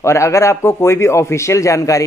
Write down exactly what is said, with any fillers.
और अगर आपको कोई भी ऑफिशियल जानकारी